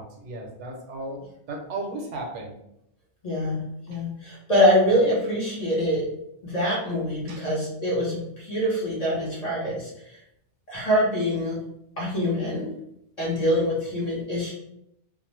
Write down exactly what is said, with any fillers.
Yes, that's all. That always happen. Yeah, yeah. But I really appreciated that movie because it was beautifully done as far as her being a human and dealing with human issues